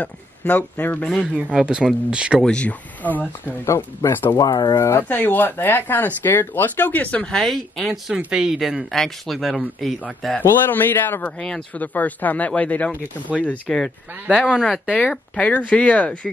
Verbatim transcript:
Nope, never been in here. I hope this one destroys you. Oh, that's good. Don't mess the wire up. I'll tell you what, they got kind of scared. Let's go get some hay and some feed and actually let them eat like that. We'll let them eat out of our hands for the first time. That way they don't get completely scared. That one right there, Tater, she, uh, she